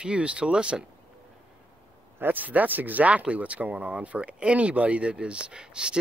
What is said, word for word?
refuse to listen. That's, that's exactly what's going on for anybody that is still